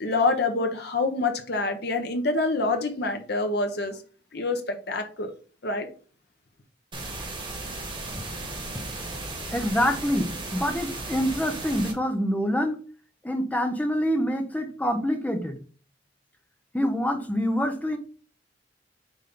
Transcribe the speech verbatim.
lot about how much clarity and internal logic matter versus pure spectacle, right? Exactly. But it's interesting because Nolan intentionally makes it complicated. He wants viewers to